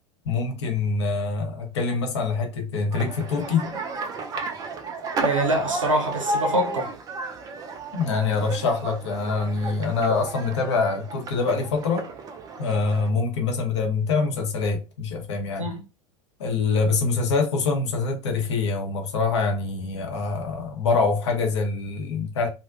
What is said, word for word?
ممكن آه، اتكلم مثلا على حته انت ليك في التركي. آه لا الصراحة بس بفكر. يعني ارشح لك، يعني انا اصلا متابع التركي ده بقالي فتره. آه، ممكن مثلا متابع متابع مسلسلات مش افلام يعني. مم. ال- بس المسلسلات خصوصا المسلسلات التاريخية هم بصراحة يعني آه، برعوا في حاجة زي ال- بتاعت